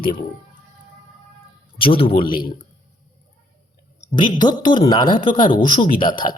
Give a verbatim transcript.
দেব। যদু বললেন, বৃদ্ধত্বর নানা প্রকার অসুবিধা থাকে।